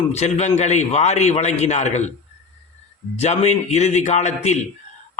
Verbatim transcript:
செல்வங்களை வாரி வழங்கினார்கள். ஜமீன் இறுதி காலத்தில்